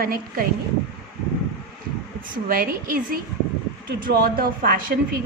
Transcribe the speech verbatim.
Connect करेंगे. It's very easy to draw the fashion figure.